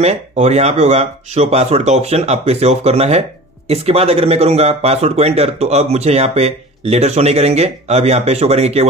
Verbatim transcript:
में और यहाँ पे होगा शो पासवर्ड का ऑप्शन, आपको इसे ऑफ करना है। इसके बाद अगर मैं करूंगा पासवर्ड को एंटर तो अब मुझे यहाँ पे लेटर शो नहीं करेंगे, अब यहाँ पे शो करेंगे केवल